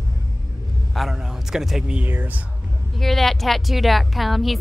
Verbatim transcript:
I don't know. It's going to take me years. You hear that, tattoo dot com? He's